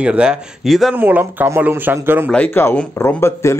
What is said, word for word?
இதன் மூலம் கமலும் சங்கரும் லைக்காவும் ரொம்ப தெளிவாக